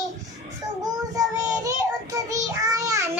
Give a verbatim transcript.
सुबह सवेरे उठदी आया